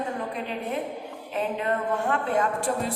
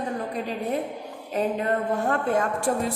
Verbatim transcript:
located है and वहाँ पे आप जब